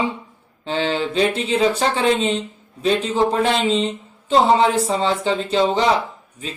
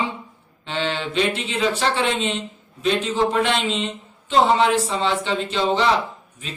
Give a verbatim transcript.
बेटी की रक्षा करेंगे, बेटी को पढ़ाएंगे, तो हमारे समाज का भी क्या होगा,